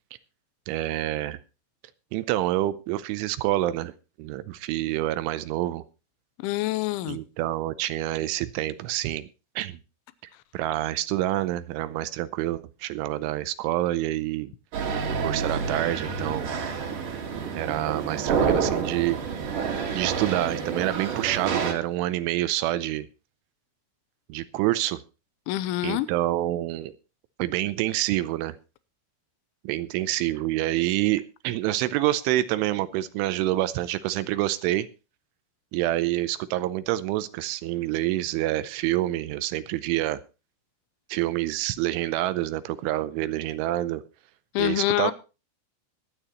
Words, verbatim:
É, então, eu, eu fiz escola, né? Né, Eu fi, eu era mais novo, Hum, então eu tinha esse tempo, assim, pra estudar, né? Era mais tranquilo. Chegava da escola e aí o curso era à tarde, então era mais tranquilo, assim, de, de estudar. E também era bem puxado, né? Era um ano e meio só de, de curso, uhum. então foi bem intensivo, né? Bem intensivo. E aí, eu sempre gostei também, uma coisa que me ajudou bastante é que eu sempre gostei. E aí eu escutava muitas músicas em inglês, é, filme, eu sempre via filmes legendados, né? Procurava ver legendado. E escutava Uhum.